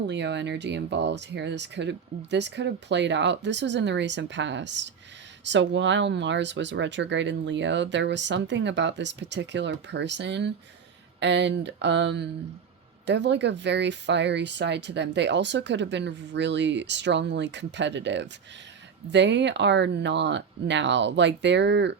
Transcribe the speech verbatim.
Leo energy involved here. This could have, this could have played out. This was in the recent past. So while Mars was retrograde in Leo, there was something about this particular person, and um, they have like a very fiery side to them. They also could have been really strongly competitive. They are not now. Like, they're